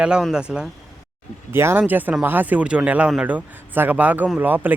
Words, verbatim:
ఎలా ఉంది అసలు ధ్యానం చేస్తున్న మహాశివుడు చూడండి ఎలా ఉన్నాడు సగ భాగం లోపలికి